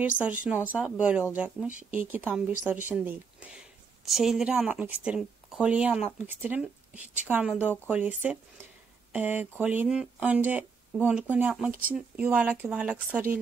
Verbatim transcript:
Bir sarışın olsa böyle olacakmış. İyi ki tam bir sarışın değil. Şeyleri anlatmak isterim. Kolyeyi anlatmak isterim. Hiç çıkarmadı o kolyesi. Ee, kolyenin önce boncuklarını yapmak için yuvarlak yuvarlak sarıyla